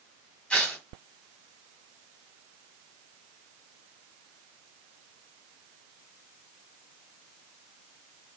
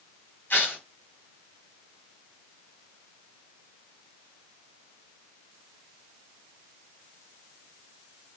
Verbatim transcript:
(no speech)